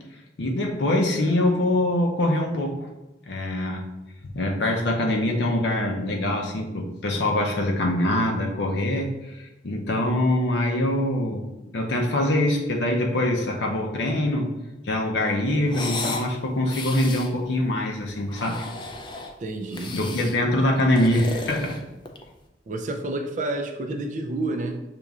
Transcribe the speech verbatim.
E depois sim eu vou correr um pouco. É, é, perto da academia tem um lugar legal assim, pro o pessoal gosta de fazer caminhada, correr. Então aí eu, eu tento fazer isso, porque daí depois acabou o treino, já é lugar livre, então acho que eu consigo render um pouquinho mais, assim, sabe? Entendi. Do que dentro da academia. Você falou que faz corrida de rua, né?